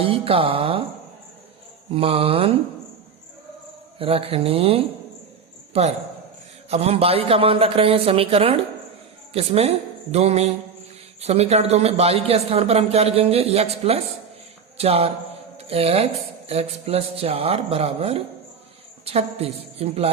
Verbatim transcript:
आई का मान रखने पर। अब हम बाई का मान रख रहे हैं समीकरण किसमें, दो में। समीकरण दो में बाई के स्थान पर हम क्या लिखेंगे, एक्स प्लस चार। तो एक्स एक्स प्लस चार बराबर छत्तीस। इम्प्लाई